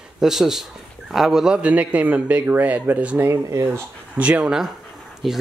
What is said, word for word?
This is, I would love to nickname him Big Red, but his name is Jonah.